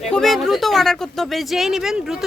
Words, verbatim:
খুবই দ্রুত অর্ডার করতে হবে, যেই নেবেন দ্রুত